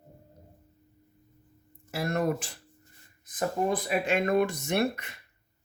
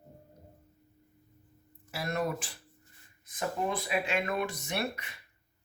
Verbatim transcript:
Anode. Suppose at anode zinc